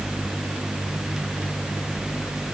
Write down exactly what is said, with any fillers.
(no speech)